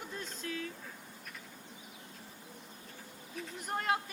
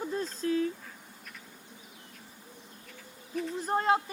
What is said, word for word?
dessus pour vous orienter.